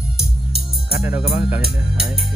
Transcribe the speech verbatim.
cắt này đâu các bác cảm nhận đấy.